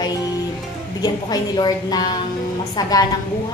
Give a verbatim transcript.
ay bigyan po kayo ni Lord ng masaganang buhay.